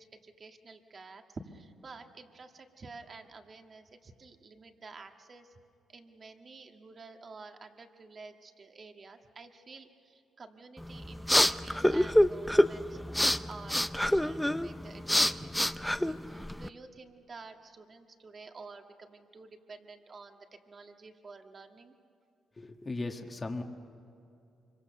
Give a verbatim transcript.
educational gaps, but infrastructure and awareness it still limit the access in many rural or underprivileged areas. I feel community initiatives and government support are essential to make the education inclusive. Do you think that students today are becoming too dependent on the technology for learning? Yes, some